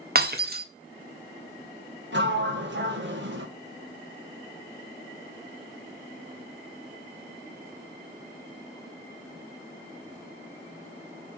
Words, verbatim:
(no speech)